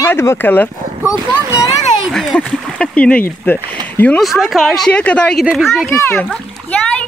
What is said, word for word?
Hadi bakalım. Popom yere değdi. Yine gitti. Yunus'la karşıya kadar gidebilecek misin? Yani